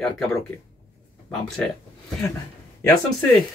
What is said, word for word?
Jarka Broky vám přeje. Já jsem si